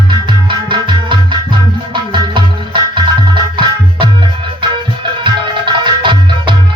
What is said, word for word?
(no speech)